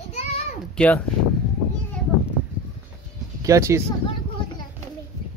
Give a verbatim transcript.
क्या क्या चीज?